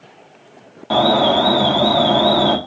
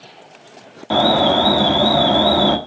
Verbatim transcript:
(no speech)